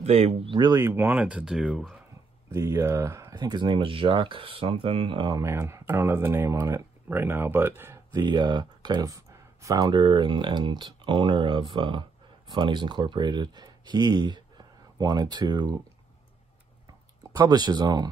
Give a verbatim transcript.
they really wanted to do the, uh, I think his name was Jacques something. Oh man, I don't know the name on it right now, but the uh, kind of founder and, and owner of uh, Funnies Incorporated, he wanted to publish his own.